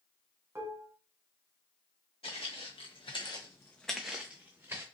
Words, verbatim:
(no speech)